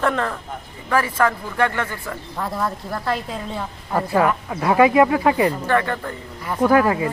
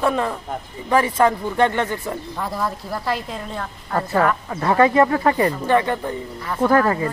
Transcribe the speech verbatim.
ना বাড়ি চাঁদপুর গাগলাজোর চাঁদ ভাত ভাত কি বাতাই তেরলিয়া। আচ্ছা ঢাকায় কি আপনি থাকেন? ঢাকাতেই। কোথায় থাকেন?